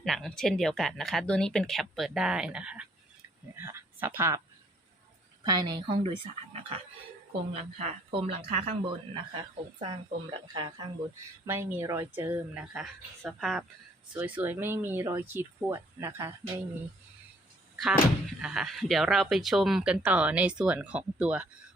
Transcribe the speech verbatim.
หนังเช่นเดียวกันนะคะตัวนี้เป็นแคปเปิดได้นะคะนะคะสภาพภายในห้องโดยสารนะคะโครงหลังคาโครงหลังคาข้างบนนะคะโครงสร้างโครงหลังคาข้างบนไม่มีรอยเจิมนะคะสภาพสวยๆไม่มีรอยขีดข่วนนะคะไม่มีข้ามนะคะเดี๋ยวเราไปชมกันต่อในส่วนของตัว